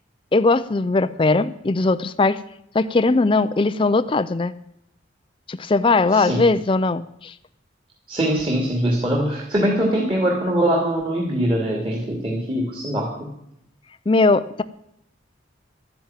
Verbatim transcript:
Eu gosto do Ibirapuera e dos outros parques, só que querendo ou não, eles são lotados, né? Tipo, você vai lá às vezes Sim. ou não? Sim, sim, sim, de vez em quando. eu- Se bem que tem um tempinho agora que eu não vou lá no, no Ibira, né? Tem que, tem que ir com esse mapa. Meu,